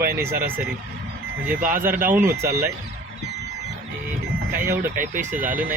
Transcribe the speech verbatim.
नाही सरासरी, म्हणजे बाजार डाऊन होत चाललाय आणि काही एवढं काही पैसे झालं नाही.